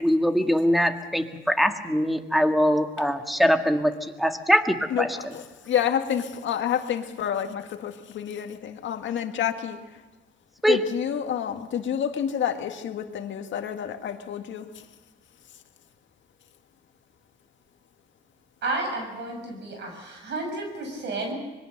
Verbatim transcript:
we will be doing that. Thank you for asking me. I will uh, shut up and let you ask Jackie for questions. Yeah, I have things. Uh, I have things for like Mexico if we need anything. Um, and then Jackie, Sweet. did you um did you look into that issue with the newsletter that I told you? I am going to be a hundred percent